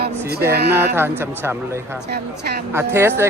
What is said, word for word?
สีแดงน่าทานฉ่ำๆเลยค่ะฉ่ำๆอ่ะเทสเลย